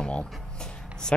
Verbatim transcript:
normal.